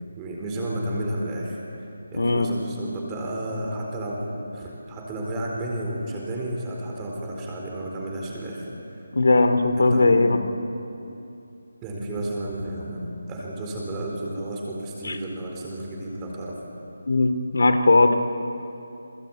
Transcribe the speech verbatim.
م- مش دايما بكملها من الاخر. يعني في مثلا امم. مسلسلات ببدأها حتى لو حتى لو هي عجباني وشداني ساعات، حتى ما اتفرجش عليه ما بكملهاش للاخر. ده مسلسلات انت زي ايه مثلا؟ يعني في مثلا اخر مسلسل بدأته اللي هو اسمه برستيج، ده اللي هو لسه نازل جديد لو تعرفه. مم. عارفه اه.